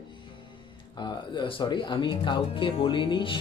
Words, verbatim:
sorry আমি কাউকে বলিনি